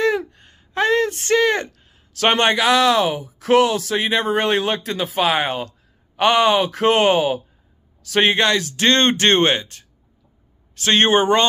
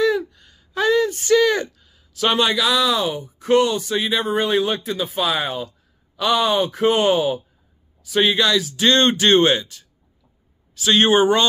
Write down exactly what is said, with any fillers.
didn't, I didn't see it. So I'm like, oh, cool. So you never really looked in the file. Oh, cool. So you guys do do it. So you were wrong.